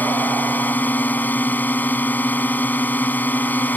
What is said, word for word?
(no speech)